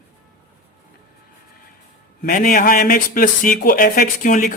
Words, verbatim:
मैंने यहां M x plus सी को एफ एक्स क्यों लिखा?